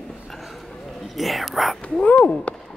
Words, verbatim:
Yeah, right. Woo!